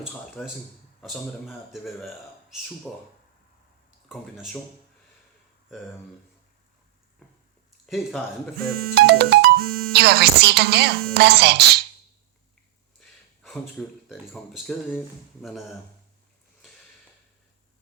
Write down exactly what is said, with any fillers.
neutral dressing, og så med dem her, det vil være super kombination. Øhm, helt klart anbefalet. You have received a new message. Undskyld, der lige kom besked ind, men uh,